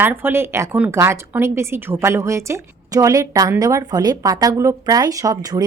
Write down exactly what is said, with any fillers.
তার ফলে এখন গাছ অনেক বেশি ঝোপালো হয়েছে। জলের টান দেওয়ার ফলে পাতাগুলো প্রায় সব ঝরে